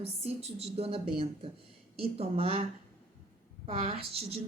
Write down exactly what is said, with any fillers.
o sítio de Dona Benta e tomar parte de